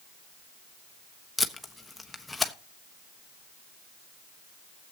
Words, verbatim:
(no speech)